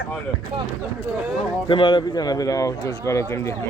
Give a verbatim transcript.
Deməli bir dənə belə ağ göz qara demlik.